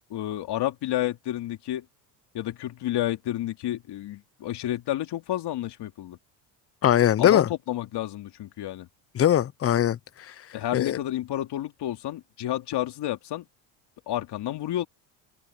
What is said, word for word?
e, Arap vilayetlerindeki ya da Kürt vilayetlerindeki e, aşiretlerle çok fazla anlaşma yapıldı. Aynen değil Adam mi? toplamak lazımdı çünkü yani. Değil mi? Aynen. E, her ne E, kadar imparatorluk da olsan, cihat çağrısı da yapsan arkandan vuruyor.